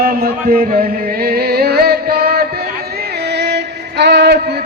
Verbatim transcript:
मत रहे काटने आस